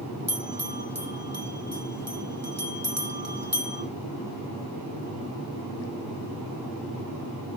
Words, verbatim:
(no speech)